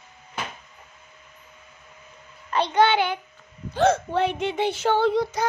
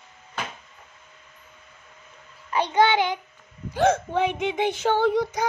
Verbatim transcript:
I got it. Why did I show you that?